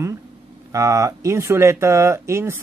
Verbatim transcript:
uh, insulator inside